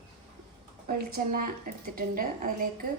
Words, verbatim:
വെളിച്ചെണ്ണ എടുത്തിട്ടുണ്ട്. അതിലേക്ക്